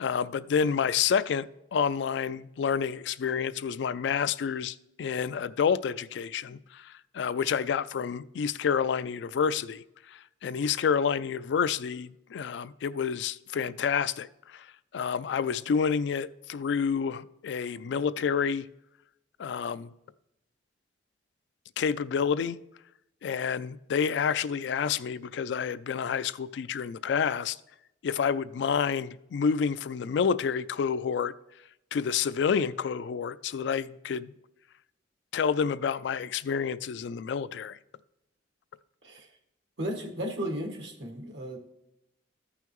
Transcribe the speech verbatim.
Uh, but then my second online learning experience was my master's in adult education, uh, which I got from East Carolina University. And East Carolina University, um, it was fantastic. Um, I was doing it through a military um, capability. And they actually asked me, because I had been a high school teacher in the past, if I would mind moving from the military cohort to the civilian cohort so that I could tell them about my experiences in the military. Well, that's, that's really interesting. Uh,